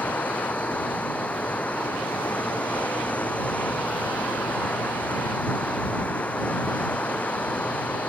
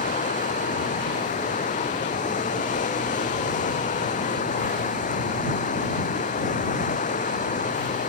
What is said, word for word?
(no speech)